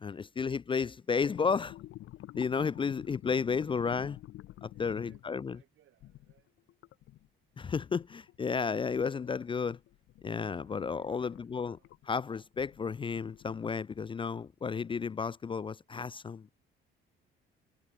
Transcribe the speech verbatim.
and still he plays baseball. Do you know he plays he played baseball, right? After retirement. Yeah, yeah, he wasn't that good. Yeah, but uh, all the people have respect for him in some way because you know what he did in basketball was awesome.